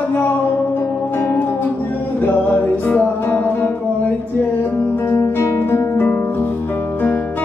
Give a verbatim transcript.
nhau như đời xa cõi trên.